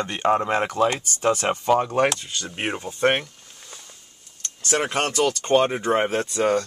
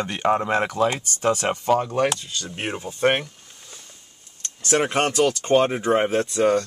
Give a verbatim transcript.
The automatic lights does have fog lights, which is a beautiful thing. Center console, it's quad drive. That's uh,